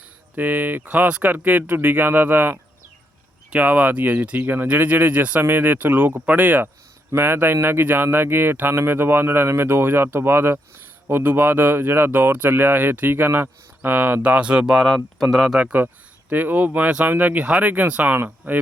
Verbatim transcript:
ਤੇ ਖਾਸ ਕਰਕੇ ਢੁੱਡੀਕਾਂ ਦਾ ਤਾਂ ਕਿਆ ਬਾਤ ਹੀ ਹੈ ਜੀ। ਠੀਕ ਹੈ ਨਾ, ਜਿਹੜੇ ਜਿਹੜੇ ਜਿਸ ਸਮੇਂ ਦੇ ਇੱਥੋਂ ਲੋਕ ਪੜ੍ਹੇ ਆ, ਮੈਂ ਤਾਂ ਇੰਨਾ ਕੀ ਜਾਣਦਾ ਕਿ ਅਠਾਨਵੇਂ ਤੋਂ ਬਾਅਦ ਨੜਿਨਵੇਂ ਦੋ ਹਜ਼ਾਰ ਤੋਂ ਬਾਅਦ ਉਦੋਂ ਬਾਅਦ ਜਿਹੜਾ ਦੌਰ ਚੱਲਿਆ ਇਹ, ਠੀਕ ਹੈ ਨਾ, ਦਸ ਬਾਰਾਂ ਪੰਦਰਾਂ ਤੱਕ, ਅਤੇ ਉਹ ਮੈਂ ਸਮਝਦਾ ਕਿ ਹਰ ਇੱਕ ਇਨਸਾਨ ਇਹ